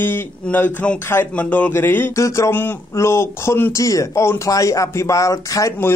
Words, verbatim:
nơi không khai màn đô gửi cứ trong lô khôn chia ôn thay áp bào khai